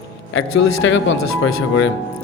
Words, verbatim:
একচল্লিশ টাকা পঞ্চাশ পয়সা করে।